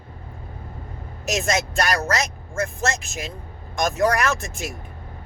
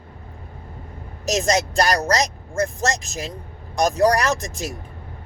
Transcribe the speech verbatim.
is a direct reflection of your altitude.